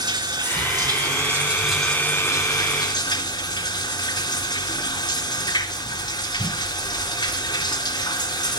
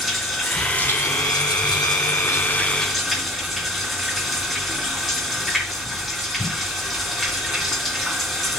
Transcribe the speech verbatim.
(no speech)